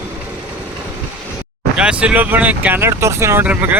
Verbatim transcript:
Guys ಇಲ್ಲೊಬ್ಬನ ಕ್ಯಾನೆಟ್ ತೋರಿಸಿ ನೋಡ್ರಿ ನಿಮಗೆ.